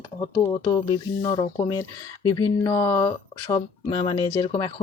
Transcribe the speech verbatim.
অত অত বিভিন্ন রকমের বিভিন্ন সব মানে যেরকম এখন